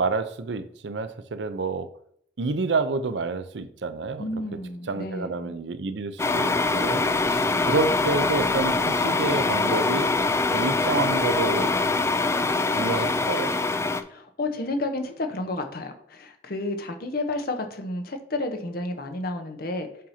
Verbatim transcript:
말할 수도 있지만 사실은 뭐 일이라고도 말할 수 있잖아요. 이렇게 음 직장 네. 생활하면 이게 일일 수도 있는데 그렇게 해서 어떤 휴식의 방법이 일정한 거를 어 제 생각엔 진짜 그런 것 같아요. 그 자기계발서 같은 책들에도 굉장히 많이 나오는데